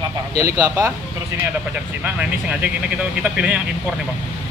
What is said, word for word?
Kelapa. Jeli kelapa. Terus ini ada pacar Cina. Nah ini sengaja kita kita, kita pilih yang impor nih bang.